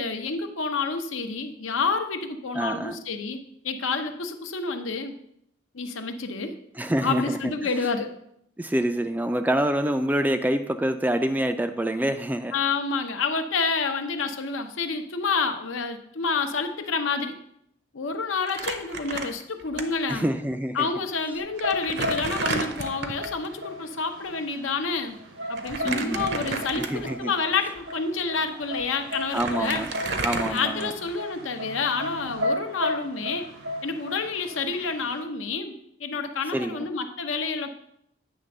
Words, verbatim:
எங்க போனாலும் சரி, யார் வீட்டுக்கு ஆ, போனாலும் ஆ. சரி, என் காதுல குசு குசுன்னு வந்து, "நீ சமைச்சுடு" அப்படி சொல்லிட்டு போயிடுவாரு. சரி, சரிங்க. உங்க கணவர் வந்து உங்களுடைய கை பக்குவத்து அடிமையாயிட்டார் போலங்களே! ஆமாங்க. அவர்ட்ட வந்து நான் சொல்லுவேன், "சரி சும்மா வ சும்மா சலித்துக்கிற மாதிரி, ஒரு நாளாச்சும் எனக்கு கொஞ்சம் ரெஸ்ட் குடுங்களேன். அவங்க ச விருந்தாரு வீட்டுக்கு தானே வந்திருக்கோம். அவங்க ஏதாவது சமைச்சு குடுக்க சாப்பிட வேண்டியது தானே!" அப்படின்னு சொல்லி சும்மா ஒரு சலிப்புக்கு சும்மா விளையாட்டுக்கு கொஞ்சல்லாம் இருக்கும் இல்லையா? கணவர் கூட. ஆமாமா. அதில ஆமாமாமா. சொல்லுவேனே தவிர, ஆனா ஒரு நாளுமே எனக்கு உடல்நிலை சரியில்லனாலுமே, என்னோட கணவர் சரிங்க. வந்து மத்த வேலைகள